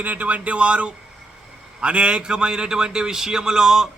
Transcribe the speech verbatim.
అయినటువంటి వారు అనేకమైనటువంటి విషయములో